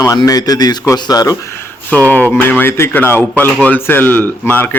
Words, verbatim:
అన్నీ అయితే తీసుకొస్తారు. సో మేమైతే ఇక్కడ ఉప్పల్ హోల్సేల్ మార్కెట్